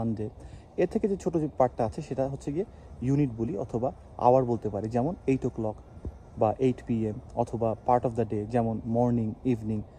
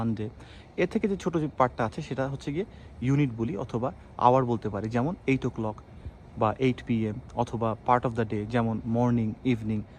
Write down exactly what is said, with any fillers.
যে এর থেকে যে ছোটো যে পার্টটা আছে সেটা হচ্ছে গিয়ে ইউনিট বলি অথবা আওয়ার বলতে পারি, যেমন এইট ও ক্লক বা এইট পি এম, অথবা পার্ট অফ দ্য ডে যেমন মর্নিং, ইভিনিং,